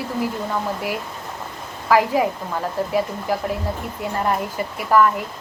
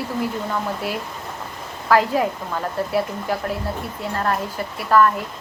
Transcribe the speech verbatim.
तुम्ही जीवनामध्ये पाहिजे आहे तुम्हाला, तर त्या तुमच्याकडे नक्कीच येणार आहे, शक्यता आहे.